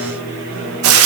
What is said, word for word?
(no speech)